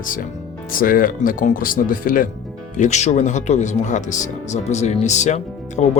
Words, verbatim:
Це не конкурсне дефіле. Якщо ви не готові змагатися за призові місця або